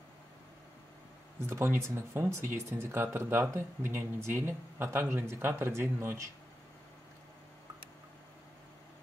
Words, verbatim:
Из дополнительных функций есть индикатор даты, дня недели, а также индикатор день-ночь.